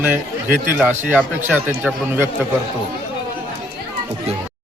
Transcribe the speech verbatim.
घेतील अशी अपेक्षा त्यांच्याकडून व्यक्त करतो. ओके.